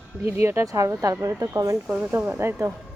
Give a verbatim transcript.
ভিডিওটা ছাড়বো তারপরে তো কমেন্ট করবে তোমরা, তাই তো।